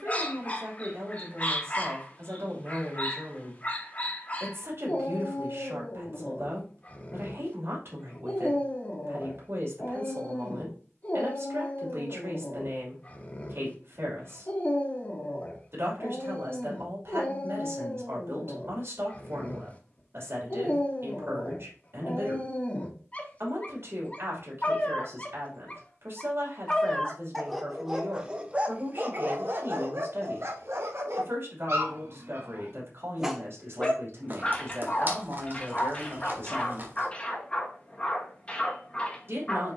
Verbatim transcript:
I'm not exactly eligible myself, as I don't know any German. It's such a beautifully sharp pencil, though, but I hate not to write with it. Patty poised the pencil a moment and abstractedly traced the name, Kate Ferris. The doctors tell us that all patent medicines are built on a stock formula, a sedative, a purge, and a bitter. A month or two after Kate Ferris's advent, Priscilla had friends visiting her from New York, for whom she gave a key in the study. The first valuable discovery that the columnist is likely to make is that all minds are very much the same. Did not